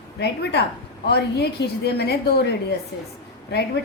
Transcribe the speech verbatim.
Right बेटा, और ये खींच दिए मैंने दो रेडियसेस, राइट बेटा।